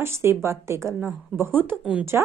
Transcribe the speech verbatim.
आकाश से बातें करना बहुत ऊंचा